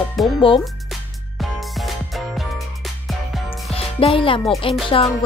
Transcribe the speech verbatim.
một bốn bốn. Đây là một em son